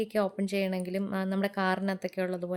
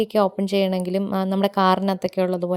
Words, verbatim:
ഒക്കെ ഓപ്പൺ ചെയ്യണമെങ്കിലും നമ്മുടെ കാറിനകത്തൊക്കെ ഉള്ളതുപോലെ